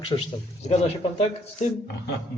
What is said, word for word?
Krzysztof, zgadza się pan tak z tym?